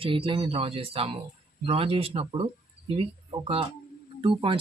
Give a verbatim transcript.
Straight లైన్ని draw చేస్తాము. Draw చేసినప్పుడు ఇవి ఒక టూ పాయింట్స్